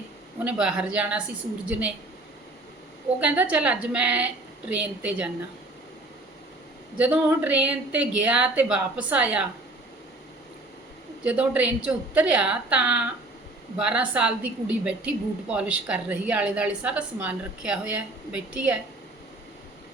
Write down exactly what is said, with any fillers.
ਉਹਨੇ ਬਾਹਰ ਜਾਣਾ ਸੀ ਸੂਰਜ ਨੇ। ਉਹ ਕਹਿੰਦਾ ਚੱਲ ਅੱਜ ਮੈਂ ਟ੍ਰੇਨ ਤੇ ਜਾਣਾ। ਜਦੋਂ ਉਹ ਟ੍ਰੇਨ ਤੇ ਗਿਆ ਤੇ ਵਾਪਸ ਆਇਆ, ਜਦੋਂ ਟ੍ਰੇਨ 'ਚ ਉਤਰਿਆ ਤਾਂ ਬਾਰਾਂ ਸਾਲ ਦੀ ਕੁੜੀ ਬੈਠੀ ਬੂਟ ਪਾਲਿਸ਼ ਕਰ ਰਹੀ, ਆਲੇ ਦੁਆਲੇ ਸਾਰਾ ਸਮਾਨ ਰੱਖਿਆ ਹੋਇਆ, ਬੈਠੀ ਹੈ।